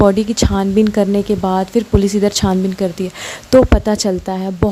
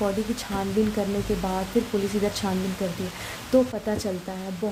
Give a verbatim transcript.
body की छानबीन करने के बाद फिर पुलिस इधर छानबीन करती है तो पता चलता है